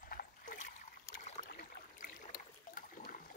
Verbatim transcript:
(no speech)